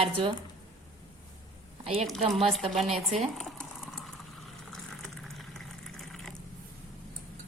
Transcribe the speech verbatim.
જો એકદમ મસ્ત બને છે।